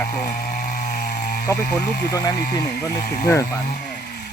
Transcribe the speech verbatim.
ลงก็ไปขนลุกอยู่ตรงนั้นอีกทีหนึ่งก็นึกถึงความฝัน